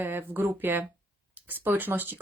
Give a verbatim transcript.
w grupie, w społeczności